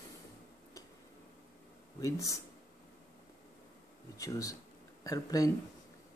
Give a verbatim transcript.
widths, we choose airplane,